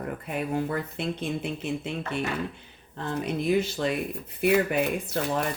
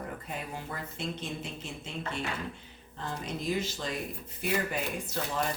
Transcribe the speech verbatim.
okay? When we're thinking, thinking, thinking, um, and usually fear-based, a lot of